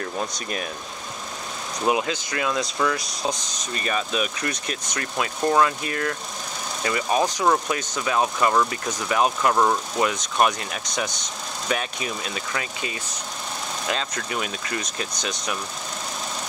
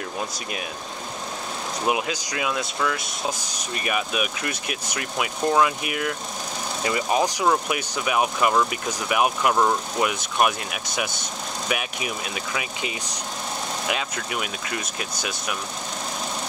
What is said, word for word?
Once again, a little history on this first. We got the Cruise Kits three point four on here, and we also replaced the valve cover because the valve cover was causing excess vacuum in the crankcase after doing the Cruise Kit system.